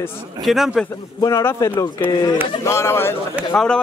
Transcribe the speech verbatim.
¿Quién ha empezado? Bueno, ahora hacedlo, que... No, ahora va a